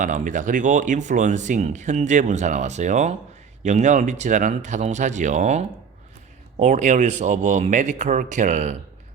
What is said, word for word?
나옵니다. 그리고 influencing 현재 분사 나왔어요. 영향을 미치다라는 타동사지요. all areas of medical care